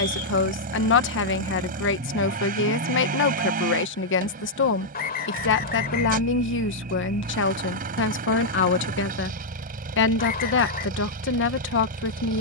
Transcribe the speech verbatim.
I suppose, and not having had a great snow for years, made no preparation against the storm, except that the landing ewes were in Chelton, perhaps for an hour together. And after that, the doctor never talked with me